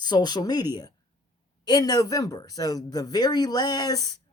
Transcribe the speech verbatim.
social media in November. So the very last